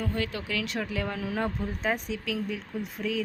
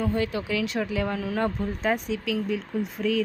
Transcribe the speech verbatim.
હોય તો સ્ક્રીનશોટ લેવાનું ન ભૂલતા। શિપિંગ બિલકુલ ફ્રી